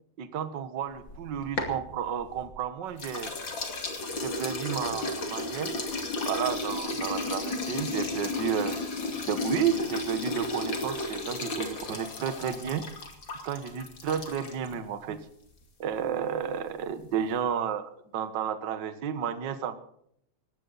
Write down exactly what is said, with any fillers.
Et quand on voit le, tout le risque qu'on euh, qu'on prend, moi j'ai perdu ma, ma nièce, voilà, dans, dans la traversée, j'ai perdu euh, des oui, j'ai perdu des connaissances, des gens qui me connaissent très très bien. Quand je dis très très bien même en fait, euh, des gens dans, dans la traversée, ma nièce a